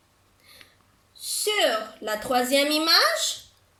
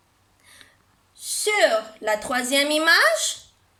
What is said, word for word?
Sur la troisième image,